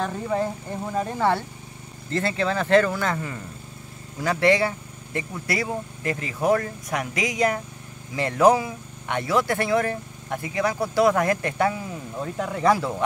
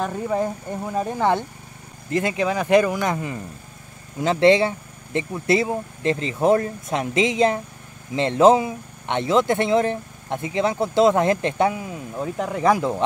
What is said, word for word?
Arriba es, es un arenal. Dicen que van a hacer unas, unas vegas de cultivo de frijol, sandía, melón, ayote, señores. Así que van con toda esa gente, están ahorita regando.